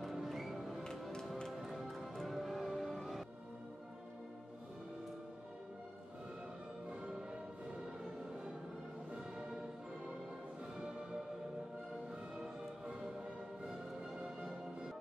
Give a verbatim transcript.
(no speech)